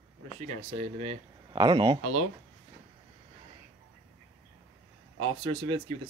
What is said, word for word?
What is she gonna say to me? I don't know. Hello? Officer Savitsky with the